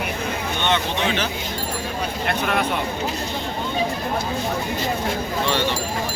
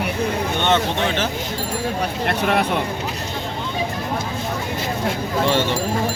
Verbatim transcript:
কত এটা একশো টাকা সব